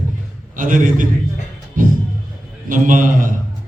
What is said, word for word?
ಅದೇ ರೀತಿ ನಮ್ಮ